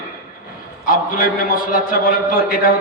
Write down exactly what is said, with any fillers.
আব্দুল্লাহ ইবনে মাসউদ আচ্ছা বলেন তো এটা